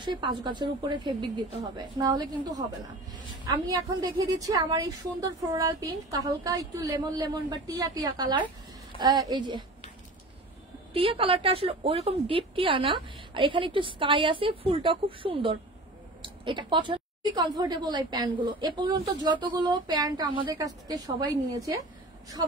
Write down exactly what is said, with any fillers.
সেই পাঁচ গজের উপরে ফেব্রিক দিতে হবে, না হলে কিন্তু হবে না। আমি এখন দেখিয়ে দিচ্ছি আমার এই সুন্দর ফ্লোরাল পিঙ্ক, হালকা একটু লেমন লেমন বা টিয়া টিয়া কালার। এই যে টিয়া কালারটা আসলে ওইরকম ডিপ টিয়া না, আর এখানে একটু স্কাই আছে, ফুলটা খুব সুন্দর। এটা পছন্দ, কমফোর্টেবল এই প্যান্ট গুলো। এ পর্যন্ত যতগুলো প্যান্ট আমাদের কাছ থেকে সবাই নিয়েছে